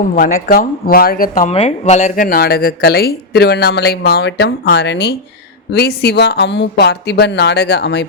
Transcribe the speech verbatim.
வணக்கம். வாழ்க தமிழ், வளர்க நாடகக்கலை. திருவண்ணாமலை மாவட்டம் ஆரணி வி சிவா அம்மு பார்த்திபன் நாடக அமைப்பு